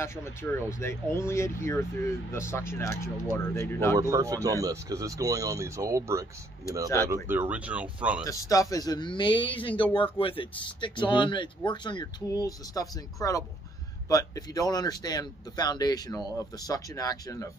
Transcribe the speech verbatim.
natural materials. They only adhere through the suction action of water. They do well, not. Well, we're perfect on, on this because it's going on these old bricks. You know, exactly. that are the original from it. The stuff is amazing to work with. It sticks mm-hmm. on. It works on your tools. The stuff's incredible. But if you don't understand the foundational of the suction action of